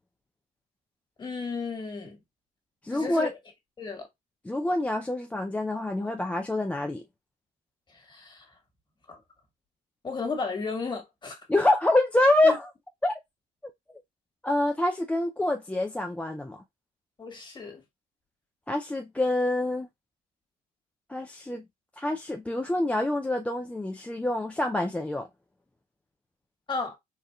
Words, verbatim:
嗯，其如果实是对了。如果你要收拾房间的话，你会把它收在哪里？我可能会把它扔了。你会把它扔了？呃，它是跟过节相关的吗？不是。它是跟，它是它是，比如说你要用这个东西，你是用上半身用。嗯。